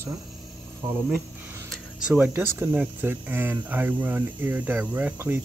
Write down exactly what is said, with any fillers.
Follow me. So I disconnected and I run air directly